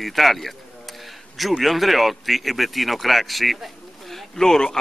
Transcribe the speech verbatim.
d'Italia, Giulio Andreotti e Bettino Craxi. Loro